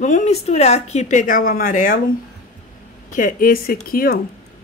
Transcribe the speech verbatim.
Vamos misturar aqui, pegar o amarelo, que é esse aqui, ó.